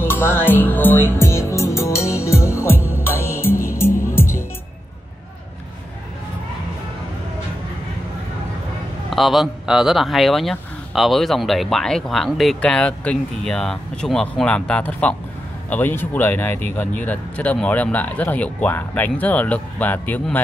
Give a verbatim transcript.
mai ngồi tiếc nuối đưa khoanh tay nhìn trước. À, vâng, à, rất là hay các bác nhé. À, với dòng đẩy bãi của hãng đê ca King thì à, nói chung là không làm ta thất vọng. À, với những chiếc củ đẩy này thì gần như là chất âm nó đem lại rất là hiệu quả, đánh rất là lực và tiếng mềm.